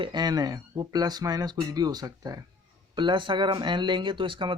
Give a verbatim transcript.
N है वो plus minus कुछ भी हो सकता है। प्लस अगर हम एन लेंगे तो इसका मतलब